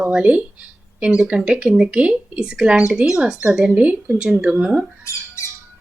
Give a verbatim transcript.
పోవాలి, ఎందుకంటే కిందకి ఇసుక లాంటిది వస్తుందండి, కొంచెం దుమ్ము.